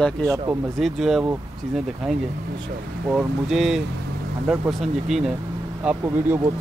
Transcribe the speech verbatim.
कि आपको मज़ीद जो है वो चीज़ें दिखाएंगे और मुझे हंड्रेड परसेंट यकीन है आपको वीडियो बहुत